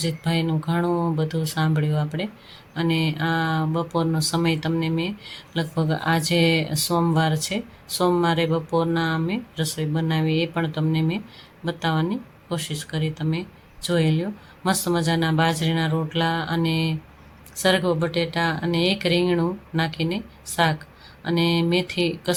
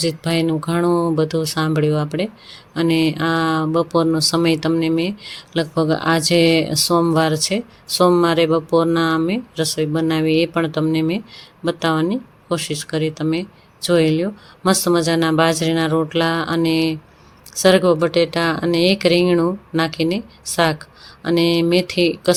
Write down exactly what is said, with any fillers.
જીતભાઈનું ઘણું બધું સાંભળ્યું આપણે અને આ બપોરનો સમય તમને મેં લગભગ આજે સોમવાર છે, સોમવારે બપોરના અમે રસોઈ બનાવી એ પણ તમને મેં બતાવવાની કોશિશ કરી, તમે જોઈ લ્યો. મસ્ત મજાના બાજરીના રોટલા અને સરગવો બટેટા અને એક રીંગણું નાખીને શાક અને મેથી